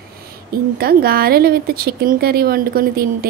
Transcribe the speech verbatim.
ఇంకా గారెలు with chicken curry వండుకొని తింటే